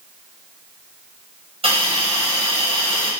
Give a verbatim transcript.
(no speech)